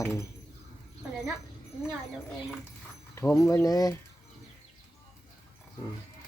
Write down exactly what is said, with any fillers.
คนละเนาะหน่อยลงเองถมไว้แน่